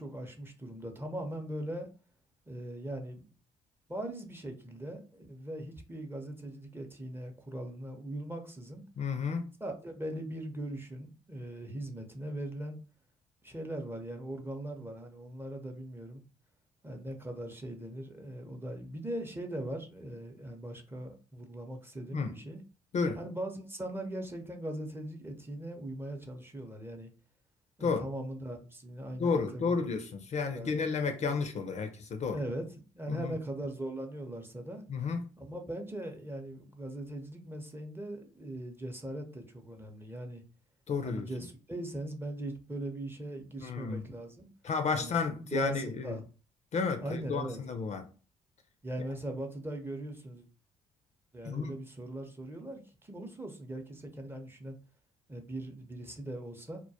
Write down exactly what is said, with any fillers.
çok aşmış durumda. Tamamen böyle e, yani bariz bir şekilde ve hiçbir gazetecilik etiğine, kuralına uyulmaksızın Hı hı. sadece belli bir görüşün e, hizmetine verilen şeyler var. Yani organlar var. Hani onlara da bilmiyorum e, ne kadar şey denir. E, o da bir de şey de var. E, yani başka vurgulamak Hı. istediğim bir şey. Buyurun. Hani bazı insanlar gerçekten gazetecilik etiğine uymaya çalışıyorlar. Yani e, Doğru. tamamı da sizinle aynı Doğru. Doğru kategoride diyorsunuz. Yani tutuyorlar. genellemek yanlış olur herkese. Doğru. Evet. Hı Yani her hı. ne kadar zorlanıyorlarsa da Hı hı. ama bence yani gazetecilik mesleğinde e, cesaret de çok önemli. Yani Doğru hani cesur diyorsunuz. değilseniz bence hiç böyle bir işe Hmm. girişmemek lazım. Ta Hani baştan çünkü yani e, doğasında. değil mi? Aynen, evet. Doğasında bu var. Yani Ya, mesela Batı'da görüyorsunuz yani öyle bir sorular soruyorlar ki kim olursa olsun gerekirse kendi aynı düşünen e, bir birisi de olsa